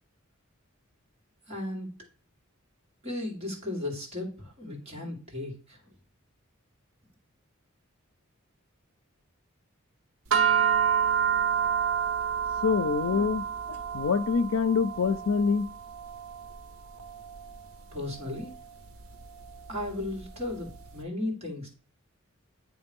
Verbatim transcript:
And we discuss the step we can take. So, what we can do personally? Personally, I will tell the many things